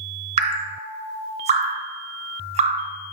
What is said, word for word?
(no speech)